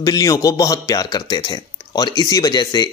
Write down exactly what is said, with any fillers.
बिल्लियों को बहुत प्यार करते थे और इसी वजह से